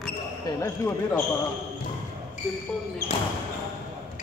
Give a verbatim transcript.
Okay, let's do a bit of uh, simple knitting.